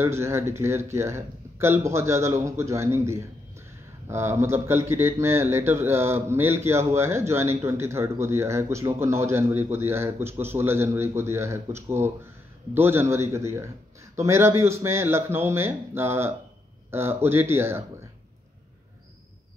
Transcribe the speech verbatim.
जो है डिक्लेयर किया है। कल बहुत ज़्यादा लोगों को ज्वाइनिंग दी है, आ, मतलब कल की डेट में लेटर मेल किया हुआ है, ज्वाइनिंग ट्वेंटी थर्ड को दिया है, कुछ लोगों को नौ जनवरी को दिया है, कुछ को सोलह जनवरी को दिया है, कुछ को दो जनवरी को दिया है। तो मेरा भी उसमें लखनऊ में ओ जे टी आया हुआ है।